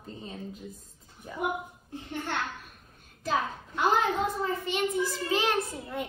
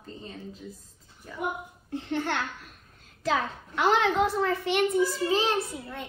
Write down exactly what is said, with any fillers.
and just, yeah. Well, Dad, I want to go somewhere fancy schmancy, like